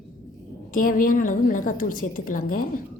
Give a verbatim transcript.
தேவையான அளவு மிளகாத்தூள் சேர்த்துக்கலாங்க.